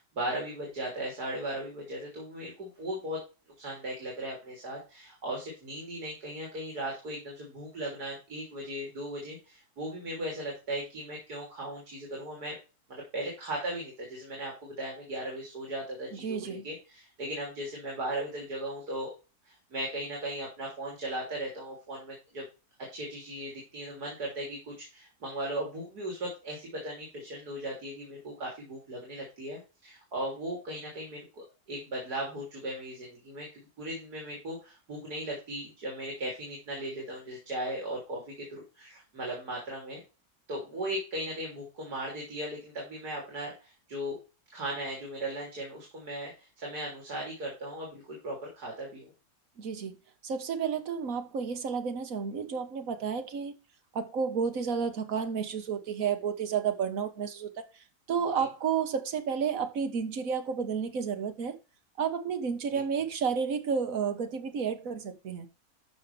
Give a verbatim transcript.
बारह भी बज जाता है, साढ़े बारह भी बज जाता है, तो मेरे को वो बहुत नुकसानदायक लग रहा है अपने साथ। और सिर्फ़ नींद ही नहीं, कहीं न कहीं रात को एकदम से भूख लगना एक बजे, दो बजे, वो भी मेरे को ऐसा लगता है कि मैं क्यों खाऊँ, चीज़ें करूँ। और मैं मतलब पहले खाता भी नहीं था, जैसे मैंने आपको बताया मैं ग्यारह बजे सो जाता था चीज़ों जी, को जी। लेके। लेकिन अब जैसे मैं बारह बजे तक जगा हूँ, तो मैं कहीं न कहीं अपना फ़ोन चलाता रहता हूँ। फ़ोन में जब अच्छी-अच्छी चीज़ें दिखती हैं, तो मन करता है कि कुछ मँगवा लो, और भूख भी उस वक़्त ऐसी पता नहीं प्रचंड हो जाती है कि मेरे को काफ़ी भूख लगने लगती है। और वो कहीं न कहीं मेरे को एक बदलाव हो चुका है मेरी ज़िंदगी में, क्योंकि पूरे दिन में मेरे को भूख नहीं लगती, जब मेरे कैफ़ीन इतना ले लेता हूँ, जैसे चाय और कॉफ़ी के थ्रू मतलब मात्रा में, तो वो एक कहीं न कहीं भूख को मार देती है। लेकिन तब भी मैं अपना जो खाना है, जो मेरा लंच है, उसको मैं समय अनुसार ही करता हूँ और बिल्कुल प्रॉपर खाता भी हूँ। जी, जी। सबसे पहले तो मैं आपको ये सलाह देना चाहूँगी, जो आपने बताया कि आपको बहुत ही ज़्यादा थकान महसूस होती है, बहुत ही ज़्यादा बर्नआउट महसूस होता है। तो जी, आपको सबसे पहले अपनी दिनचर्या को बदलने की ज़रूरत है। आप अपनी दिनचर्या जी, में एक शारीरिक अ, गतिविधि ऐड कर सकते हैं।